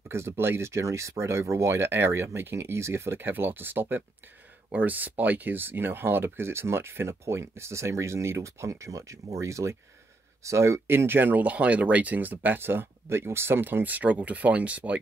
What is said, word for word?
because the blade is generally spread over a wider area, making it easier for the Kevlar to stop it. Whereas spike is, you know, harder because it's a much thinner point. It's the same reason needles puncture much more easily. So, in general, the higher the ratings, the better, but you'll sometimes struggle to find spike